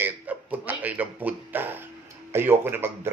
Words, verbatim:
punta kayo ng punta. Ayoko na mag-drive.